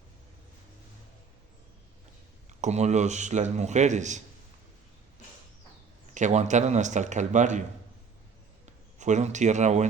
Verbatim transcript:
como los, las mujeres que aguantaron hasta el Calvario, fueron tierra buena.